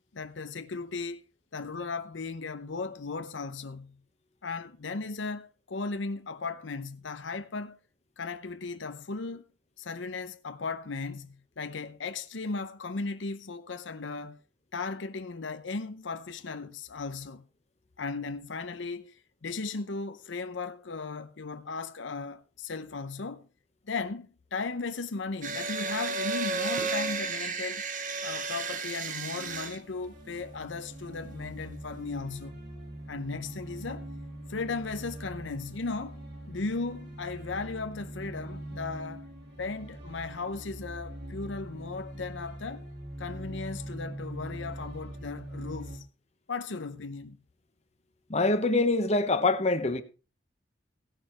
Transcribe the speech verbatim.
that uh, security, the ruler of being uh, both words also. And then is a co-living apartments, the hyper connectivity, the full surveillance apartments, like a extreme of community focus and uh, targeting the young professionals also. And then finally decision to framework uh, your ask uh, self also. Then time versus money, that you have any more time to maintain uh, property and more money to pay others to that maintain for me also. And next thing is the freedom versus convenience. You know, do you I value of the freedom, the paint my house is a plural more than of the convenience to that to worry of about the roof. What's your opinion? My opinion is like apartment.